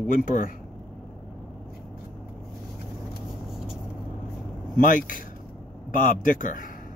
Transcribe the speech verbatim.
Whimper. Mike Bob Dicker.